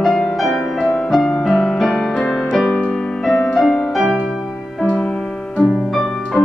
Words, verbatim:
(no speech)